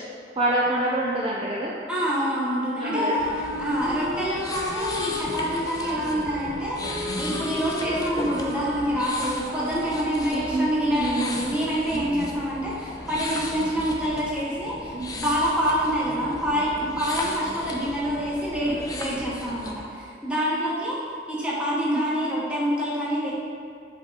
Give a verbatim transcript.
పాలకుండ కూడా ఉంటదంట కదా? ఆ! అవునవును. ఉంటుంది. అంటే అంటే ఆ! రొట్టెలు కానీ, ఈ చపాతీ కానీ ఎలా ఉంటాయంటే, ఇప్పుడు ఈరోజు చేసామనుకోండి ఉదాహరణకి రాత్రి, పొద్దునకి ఏమైనా ఎక్స్‌ట్రా మిగిలినయనుకోండి, మేమైతే ఏం చేస్తామంటే, వాటిని చిన్న చిన్న ముక్కలుగా చేసి, బాగా పాలుంటాయి కదా! పాయి పాలని ఫస్ట్ ఒక గిన్నెలో వేసి వేడి వేడి చేస్తామనమాట. దాంట్లోకి ఈ చపాతీ కానీ, రొట్టె ముక్కలు కానీ